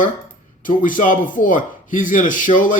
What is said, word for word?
to what we saw before. He's going to show like